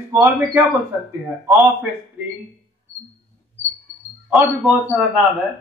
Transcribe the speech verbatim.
Small में क्या बोल सकते हैं? ऑफ स्प्रिंग, और भी बहुत सारा नाम है।